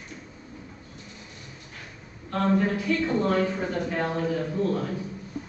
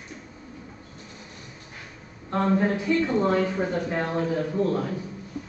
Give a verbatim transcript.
I'm going to take a line for the Ballad of Mulan.